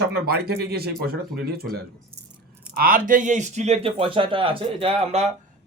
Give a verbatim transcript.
আপনার বাড়ি থেকে গিয়ে সেই পয়সাটা তুলে নিয়ে চলে আসবো। আর যে এই স্টিলের যে পয়সাটা আছে, এটা আমরা